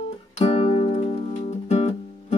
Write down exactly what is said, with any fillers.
(no speech)